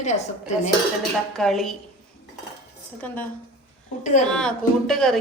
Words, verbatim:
രസത്തിന് തക്കാളി ഇതൊക്കെ എന്താ കൂട്ടുകറി ആ കൂട്ടുകറി